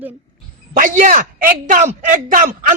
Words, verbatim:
ভাইয়া একদম একদম